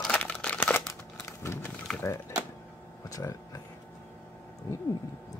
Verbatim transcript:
Ooh, look at that. What's that? Ooh.